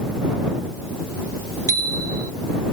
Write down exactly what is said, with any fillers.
(no speech)